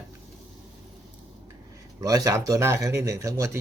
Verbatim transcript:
ร้อยสามตัวหน้าครั้งที่หนึ่งทั้งงวดที่